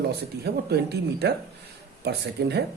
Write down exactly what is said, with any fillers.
Velocity है वो twenty metre पर सेकेंड है।